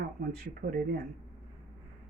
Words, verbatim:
out once you put it in.